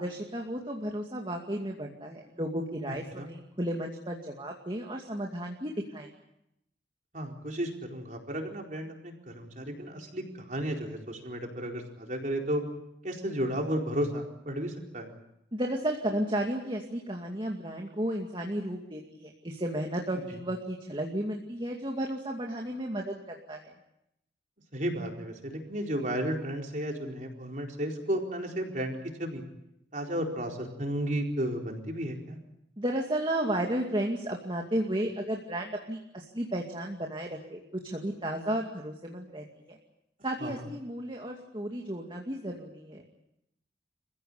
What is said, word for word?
पारदर्शिता हो तो भरोसा वाकई में बढ़ता है। लोगों की राय सुनें, खुले मंच पर जवाब दें और समाधान भी दिखाएं। हाँ, कोशिश करूँगा, पर अगर ना ब्रांड अपने कर्मचारी की ना असली कहानियाँ जो है सोशल मीडिया पर अगर साझा करे तो कैसे जुड़ाव और भरोसा बढ़ भी सकता है? दरअसल कर्मचारियों की असली कहानियां ब्रांड को इंसानी रूप देती है। इससे मेहनत और जी, टीम वर्क की झलक भी मिलती है, जो भरोसा बढ़ाने में मदद करता है। सही बात है वैसे, लेकिन ये जो वायरल ट्रेंड्स है या जो नए फॉर्मेट्स है, इसको अपनाने से ब्रांड की छवि ताज़ा और प्रासंगिक बनती भी है क्या? दरअसल ना वायरल ट्रेंड्स अपनाते हुए अगर ब्रांड अपनी असली पहचान बनाए रखे तो छवि ताज़ा और भरोसेमंद रहती है। साथ ही हाँ, असली मूल्य और स्टोरी जोड़ना भी ज़रूरी है।